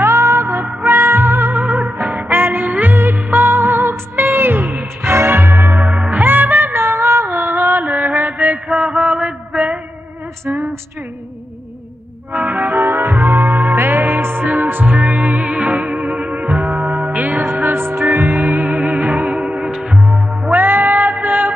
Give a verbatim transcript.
All the proud and elite folks meet. Heaven on earth, they call it Basin Street. Basin Street is the street